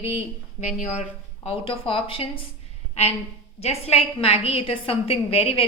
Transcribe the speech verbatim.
maybe when you're out of options, and just like Maggi, it is something very very